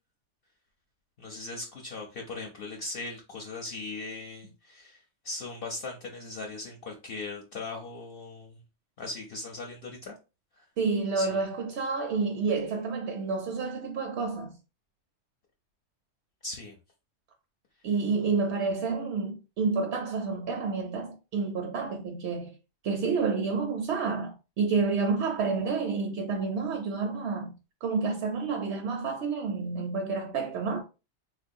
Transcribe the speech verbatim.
No sé si has escuchado que, por ejemplo, el Excel, cosas así, eh, son bastante necesarias en cualquier trabajo así que están saliendo ahorita. Sí, lo, lo he Son, escuchado y, y exactamente, no se usa ese tipo de cosas. sí, Y, y- y me parecen importantes, o sea, son herramientas importantes que, que, que sí deberíamos usar y que deberíamos aprender y que también nos ayudan a como que hacernos la vida más fácil en, en cualquier aspecto, ¿no?